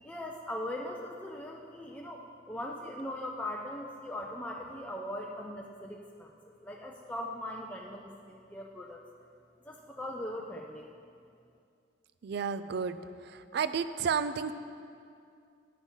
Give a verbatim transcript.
Yes, awareness is the real key. You know, once you know your patterns, you automatically avoid unnecessary expenses. Like I stopped buying random skincare products just because they were trending. Yeah, good. I did something